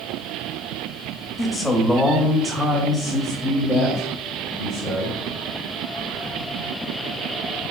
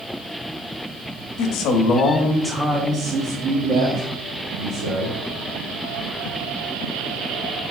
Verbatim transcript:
It's a long time since we met, he said.